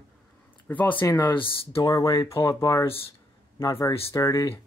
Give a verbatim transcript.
We've all seen those doorway pull-up bars, not very sturdy.